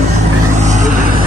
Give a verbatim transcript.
(no speech)